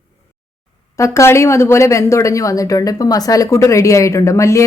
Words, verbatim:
തക്കാളിയും അതുപോലെ വെന്തുടഞ്ഞു വന്നിട്ടുണ്ട്. ഇപ്പം മസാലക്കൂട്ട് റെഡി ആയിട്ടുണ്ട്. മല്ലി